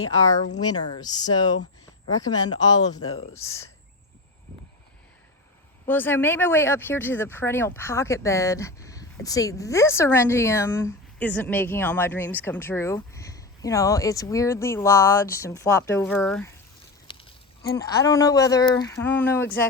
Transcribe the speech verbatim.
are winners, so I recommend all of those. Well, as I made my way up here to the perennial pocket bed, I'd say this Aurantium isn't making all my dreams come true. You know, it's weirdly lodged and flopped over. And I don't know whether, I don't know exactly